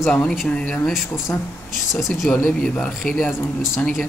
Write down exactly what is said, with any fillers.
زمانی که اینو دیدمش گفتم چه سایت جالبیه برای خیلی از اون دوستانی که